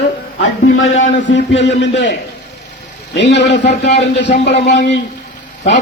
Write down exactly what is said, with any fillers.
അടിമയാണ് C P I എമ്മിന്റെ. നിങ്ങളുടെ സർക്കാരിന്റെ ശമ്പളം വാങ്ങി